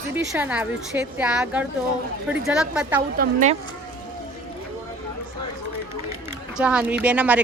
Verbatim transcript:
Exhibition આવ્યું છે ત્યાં આગળ તો થોડી ઝલક બતાવું તમને. જાહ્નવી બેન અમારે